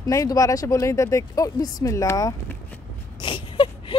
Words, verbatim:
नहीं दोबारा से बोलें, इधर देख। ओ बिस्मिल्लाह